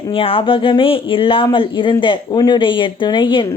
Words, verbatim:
ஞாபகமே இல்லாமல் இருந்த உன்னுடைய துணையின்